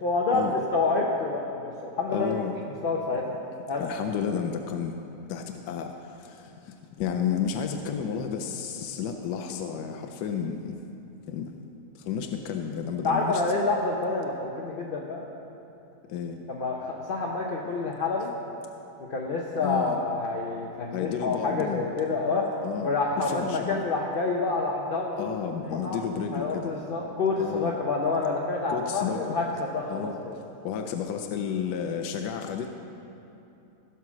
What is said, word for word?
وده استوعبته يعني، بس الحمد لله اني ما كنتش مستوعب ساعتها. الحمد لله. ده انت كنت هتبقى يعني مش عايز اتكلم والله، بس لا لحظه يعني حرفيا يعني ما تخلوناش نتكلم كده. انت عارف انا ايه اللحظه الثانيه اللي فكرتني جدا بقى؟ ايه؟ لما سحب مايكل كل حلقه وكان لسه هيفهمنا حاجه زي كده اه وراح عمل مكان راح جاي بقى راح ضرب اه ومديله برجله كده بالظبط. قوه الصداقه بقى اللي هو انا دفعت على الصداقه وهكسب بقى خلاص وهكسب بقى خلاص. الشجاعه خدت